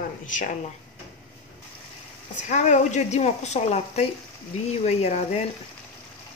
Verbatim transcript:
إن شاء الله أصحابي وجدي وقصوا لابطي بي ويرادين